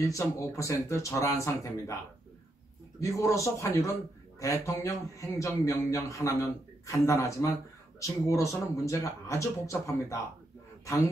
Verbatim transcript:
일 점 오 퍼센트 절하한 상태입니다. 미국으로서 환율은 대통령 행정명령 하나면 간단하지만 중국으로서는 문제가 아주 복잡합니다. 당